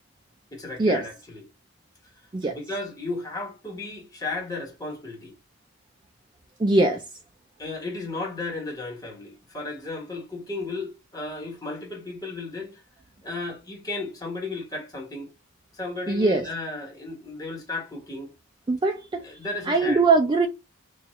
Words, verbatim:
It's required Yes. actually. Yes. Because you have to be shared the responsibility. Yes. Uh, it is not there in the joint family. For example, cooking will, uh, if multiple people will, then uh, you can, somebody will cut something, somebody will, Yes. uh, in, they will start cooking. But Uh, there is a I do share. agree